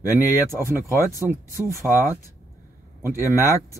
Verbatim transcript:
Wenn ihr jetzt auf eine Kreuzung zufahrt und ihr merkt,